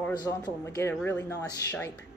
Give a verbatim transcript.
horizontal and we get a really nice shape.